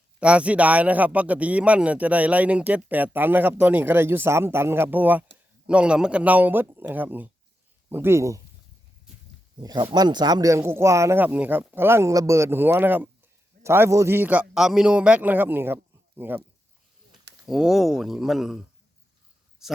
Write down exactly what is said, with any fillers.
ตาสีดายนะครับปกติมันจะได้ไร่หนึ่งเจ็ดแปดตันนะครับตัวนี้ก็ได้อยู่สามตันครับเพราะว่าน้องนั้นมันก็เน่าเบิดนะครับนี่บางพี่นี่นี่ครับมันสามเดือนกว่าๆนะครับนี่ครับกำลังระเบิดหัวนะครับสายโฟทีกับอะมิโนแบคนะครับนี่ครับนี่ครับโอ้นี่มัน